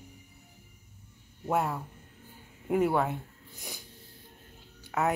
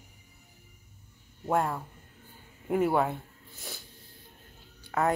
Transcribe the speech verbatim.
Wow. Anyway, I